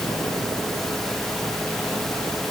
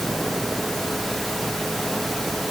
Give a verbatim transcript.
(no speech)